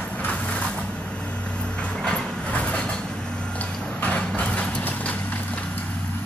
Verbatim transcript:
(no speech)